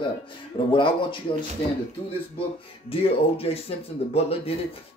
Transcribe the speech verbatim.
But what I want you to understand that through this book, dear O J Simpson, the butler, did it.